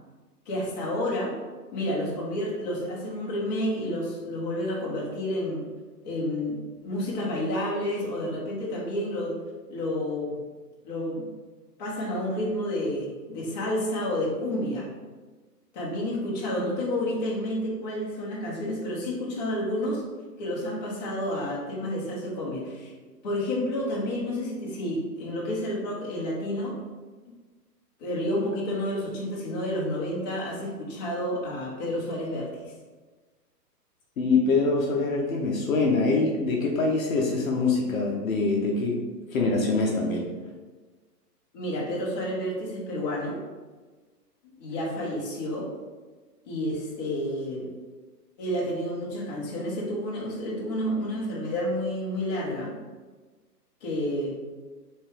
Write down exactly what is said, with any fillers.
que hasta ahora, mira, los convier los hacen un remake y los los vuelven a convertir en en músicas bailables, o de repente también lo lo lo pasan a un ritmo de de salsa o de cumbia. También he escuchado, no tengo ahorita en mente cuáles son las canciones, pero sí he escuchado algunos que los han pasado a temas de salsa y cumbia. Por ejemplo, también, no sé si si en lo que es el rock, eh, latino, pero yo un poquito no de los ochenta, sino de los noventa, has escuchado a Pedro Suárez Vértiz. Sí, Pedro Solerti me suena. ¿Él de qué país es esa música? ¿De, de qué generación es también? Mira, Pedro Suárez Vértiz es peruano, y ya falleció, y este, él ha tenido muchas canciones. Él tuvo una, él tuvo una, una enfermedad muy, muy larga que